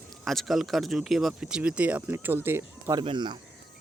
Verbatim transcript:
আজকালকার যুগে বা পৃথিবীতে আপনি চলতে পারবেন না।